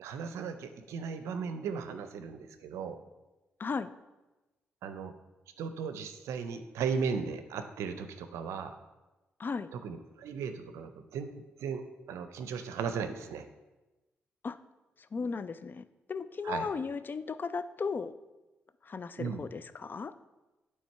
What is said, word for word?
話さなきゃいけない場面では話せるんですけど、はい。あの、人と実際に対面で会ってる時とかは、はい。特にプライベートとかだと全然、あの、緊張して話せないんですね。あ、そうなんですね。でも気のはい。合う友人とかだと、話せる方うん。ですか？